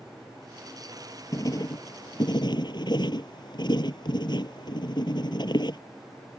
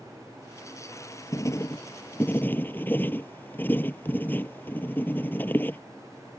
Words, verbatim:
(no speech)